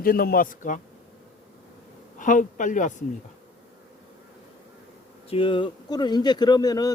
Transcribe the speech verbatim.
언제 넘어왔을까? 헉, 빨리 왔습니다. 지금 꿀을 이제 그러면은